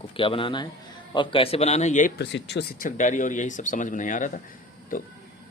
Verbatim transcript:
क्या बनाना है और कैसे बनाना है, यही प्रशिक्षु शिक्षक डायरी और यही सब समझ में नहीं आ रहा था। तो